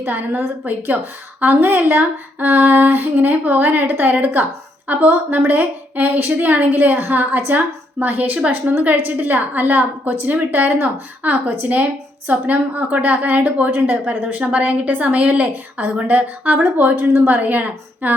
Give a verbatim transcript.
താനെന്നത് പൊയ്ക്കോ, അങ്ങനെയെല്ലാം ഇങ്ങനെ പോകാനായിട്ട് തയ്യാറെടുക്കാം. അപ്പോൾ നമ്മുടെ ഇഷിതയാണെങ്കിൽ അച്ഛാ മഹേഷ് ഭക്ഷണമൊന്നും കഴിച്ചിട്ടില്ല. അല്ല കൊച്ചിനെ വിട്ടായിരുന്നോ? ആ കൊച്ചിനെ സ്വപ്നം കൊണ്ടാക്കാനായിട്ട് പോയിട്ടുണ്ട്. പരദൂഷണം പറയാൻ കിട്ടിയ സമയമല്ലേ, അതുകൊണ്ട് അവൾ പോയിട്ടുണ്ടെന്നും പറയുകയാണ്.